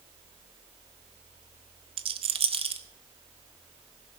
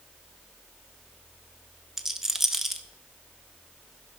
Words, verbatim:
(no speech)